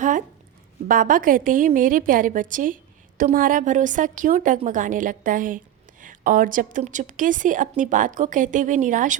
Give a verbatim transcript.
बाबा कहते हैं, मेरे प्यारे बच्चे, तुम्हारा भरोसा क्यों डगमगाने लगता है? और जब तुम चुपके से अपनी बात को कहते हुए निराश